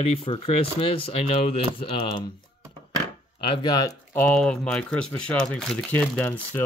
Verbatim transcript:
ready for Christmas. I know that um, I've got all of my Christmas shopping for the kid done still.